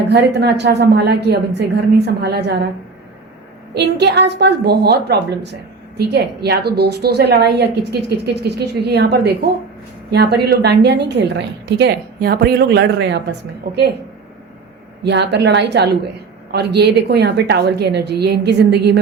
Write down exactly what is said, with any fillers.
घर इतना अच्छा संभाला कि अब इनसे घर नहीं संभाला जा रहा। इनके आसपास बहुत प्रॉब्लम्स हैं, ठीक है, या तो दोस्तों से लड़ाई या किचकिच किचकिच किचकिच, क्योंकि यहाँ पर देखो, यहाँ पर ये लोग डांडिया नहीं खेल रहे हैं, ठीक है, यहाँ पर ये लोग लड़ रहे हैं आपस में। ओके, यहाँ पर लड़ाई चालू है। और ये देखो यहाँ पे टावर की एनर्जी, ये इनकी जिंदगी में